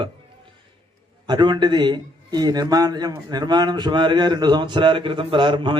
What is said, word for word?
అటువంటిది ఈ నిర్మాణం నిర్మాణం సుమారుగా రెండు సంవత్సరాల క్రితం ప్రారంభమైంది.